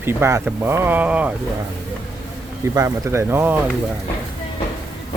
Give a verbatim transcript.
พี่บ้าสบอที่ว่าพี่บ้ามาแต่ไหนน้อที่ว่า